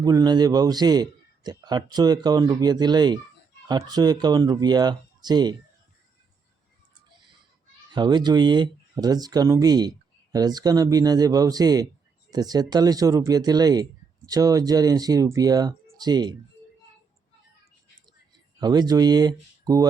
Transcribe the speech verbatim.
ગુલના જે ભાવ છે તે આઠસો એકાવન રૂપિયાથી લઈ આઠસો એકાવન રૂપિયા છે। હવે જોઈએ રજકાનું બી। રજકાના બીના જે ભાવ છે તે છેતાલીસો રૂપિયાથી લઈ છ હજાર એંસી રૂપિયા છે। હવે જોઈએ ગુવાર।